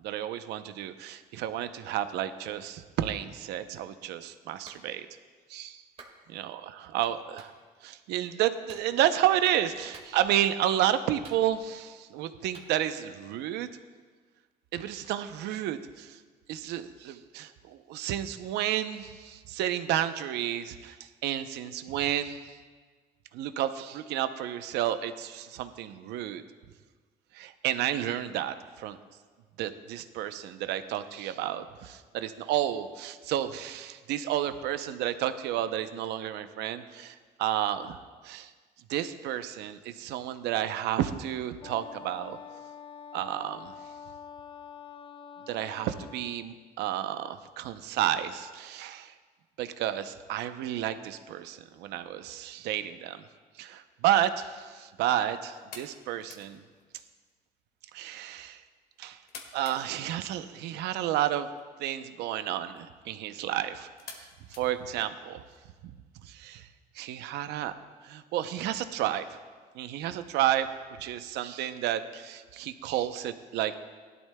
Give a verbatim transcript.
that I always want to do. If I wanted to have like just plain sex, I would just masturbate. You know, I'll, yeah, that and that's how it is. I mean, a lot of people would think that is rude, eh, but it's not rude. It's uh, since when setting boundaries, and since when look out, looking out for yourself, it's something rude. And I learned that from the, this person that I talked to you about. That is, oh, so this other person that I talked to you about that is no longer my friend. Uh, this person is someone that I have to talk about. Um, that I have to be uh, concise, because I really liked this person when I was dating them. But, but this person, uh, he has a, he had a lot of things going on in his life. For example, he had a, well, he has a tribe. And he has a tribe, which is something that he calls it like